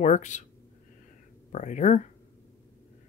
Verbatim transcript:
Works. Brighter.